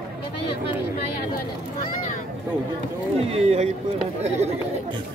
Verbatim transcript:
Tuh, tuh, lagi pernah.